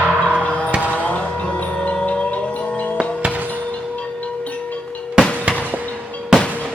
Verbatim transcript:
(no speech)